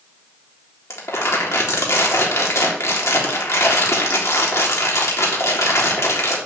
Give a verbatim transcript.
(no speech)